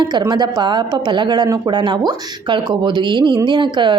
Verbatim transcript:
ಕರ್ಮದ ಪಾಪ ಫಲಗಳನ್ನು ಕೂಡ ನಾವು ಕಳ್ಕೊಬೋದು. ಏನು ಹಿಂದಿನ ಕ